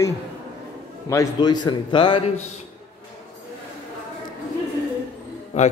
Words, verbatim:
Mais dois sanitários.